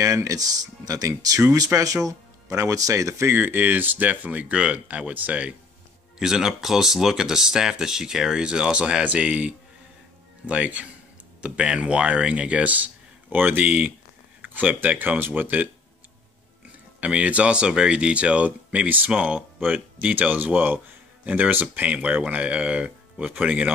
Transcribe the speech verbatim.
And it's nothing too special, but I would say the figure is definitely good, I would say. Here's an up-close look at the staff that she carries. It also has a, like, the band wiring, I guess, or the clip that comes with it. I mean, it's also very detailed, maybe small, but detailed as well. And there was some paint wear when I uh, was putting it on.